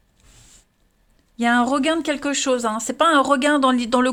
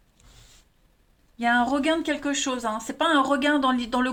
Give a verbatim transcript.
Il y a un regain de quelque chose, hein. C'est pas un regain dans le, dans le